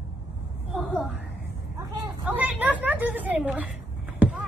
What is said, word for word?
Oh. Okay, okay, let's not do this anymore.